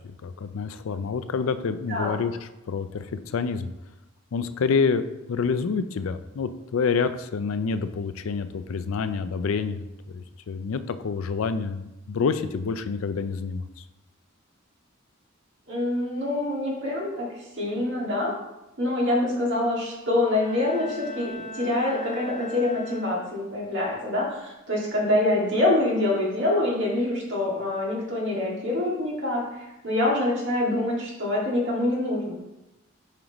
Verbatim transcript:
как одна из форм. А вот когда ты Да. говоришь про перфекционизм, он скорее парализует тебя? Ну, вот твоя реакция на недополучение этого признания, одобрения. То есть э, нет такого желания бросить и больше никогда не заниматься? М, ну, не прям так сильно, да. Но я бы сказала, что, наверное, все-таки теряет какая-то потеря мотивации появляется, да. То есть, когда я делаю, делаю, делаю, и я вижу, что а, никто не реагирует никак, но я уже начинаю думать, что это никому не нужно.